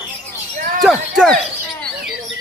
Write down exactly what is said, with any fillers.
Cek, cek.